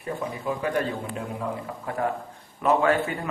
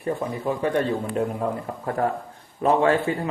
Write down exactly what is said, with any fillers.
เชือกฝั่งนี้เขาก็จะอยู่เหมือนเดิมของเราเนี่ยครับเขาจะล็อกไว้ฟิต